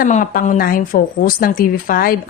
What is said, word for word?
sa mga pangunahing focus ng T V five.